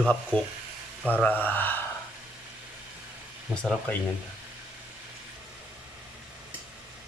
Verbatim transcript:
half cook para masarap kainin.